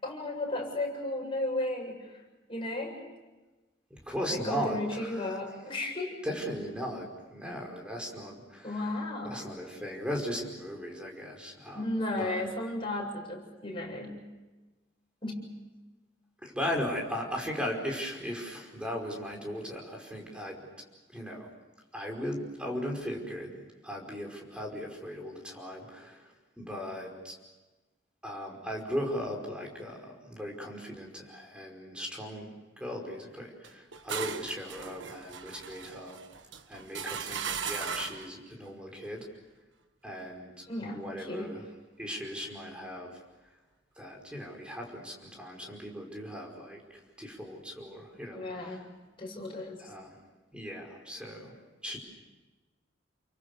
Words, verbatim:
Oh my god, that's so cool. No way. You know? Of course Like golden not. retriever. Definitely not. No, that's not that's Wow. not a thing. That's just in movies, I guess. Um, No, but some dads are just, you know. but I know. I, I I think I, if if that was my daughter, I think I'd, you know, I will. I wouldn't feel good. I'd be af- I'll be afraid all the time. But um, I grew her up like a very confident and strong girl, basically. I'll always cheer her up and motivate her and make her think that, yeah, she's a normal kid and Yeah, cute. whatever issues she might have, that, you know, it happens sometimes. Some people do have like defaults or, you know, Yeah, disorders. um, yeah, so she